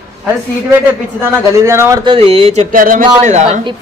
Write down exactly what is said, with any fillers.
అది సీట్ పెట్టే పిచ్చిదానా గలీజ్ కనబడుతుంది చెప్తే అర్థమైతలేదా